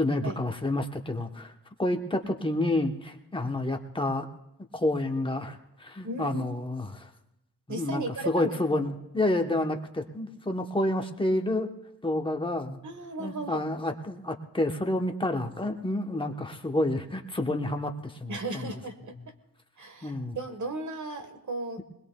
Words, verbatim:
ね部か忘れましたけど、そこ行った時に、あの、やった公園が、あの、なんかすごいツボに、いやいや、ではなくて、その公演をしている動画が、あ、あ、あって、それを見たら、んなんかすごいツボにはまってしまったんですけど。うん。ど、どんな、こう、